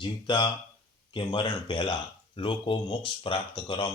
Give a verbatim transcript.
જીવતા કે મરણ પહેલાં લોકો મોક્ષ પ્રાપ્ત કરવા